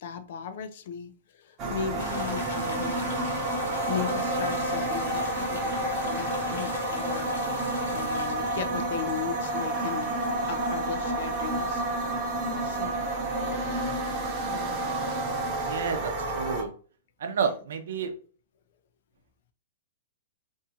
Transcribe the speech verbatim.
that bothers me. Maybe you need to start setting get what they need so they can accomplish their dreams. So. Yeah, that's true. I don't know, maybe